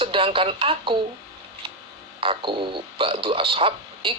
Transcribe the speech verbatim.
Sedangkan aku, aku ba'du ashab,